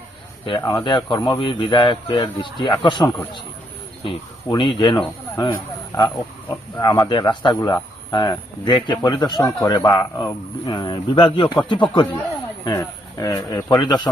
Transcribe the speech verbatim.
আমাদের কর্মবীর বিধায়কের দৃষ্টি আকর্ষণ করছি উনি যেন হ্যাঁ আমাদের রাস্তাগুলা হ্যাঁ দেখে পরিদর্শন করে বা বিভাগীয় কর্তৃপক্ষ দিয়ে হ্যাঁ পরিদর্শন